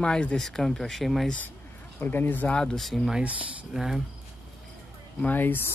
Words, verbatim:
mais desse campo, eu achei mais organizado, assim, mais, né, mais